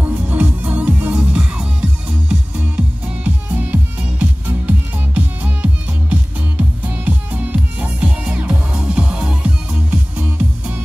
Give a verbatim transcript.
(no speech)